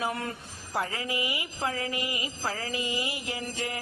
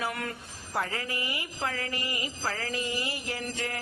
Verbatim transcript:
பழனி பழனி பழனி என்று